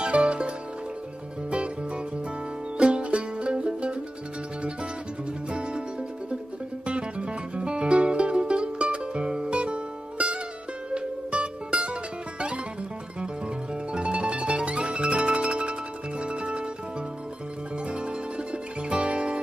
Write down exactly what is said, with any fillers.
(no speech)